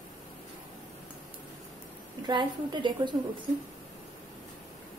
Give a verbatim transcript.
Dry ফ্রুটে decoration করছি।